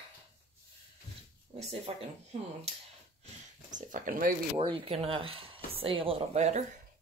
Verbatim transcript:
Let me see if I can, hmm, see if I can move you where you can uh, see a little better.